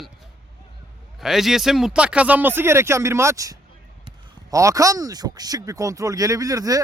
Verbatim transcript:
Kayaciğiz'in mutlak kazanması gereken bir maç. Hakan çok şık bir kontrol gelebilirdi.